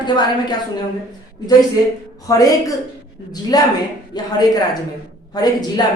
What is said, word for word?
के बारे में क्या सुने होंगे, जैसे हर एक जिला में या हर एक राज्य में, हर एक जिला